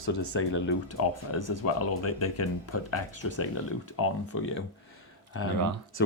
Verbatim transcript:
sort of sailor loot offers as well, or they, they can put extra sailor loot on for you. Um, so